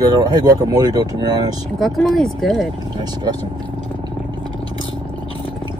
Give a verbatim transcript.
I hate guacamole though, to be honest. Guacamole is good. That's disgusting.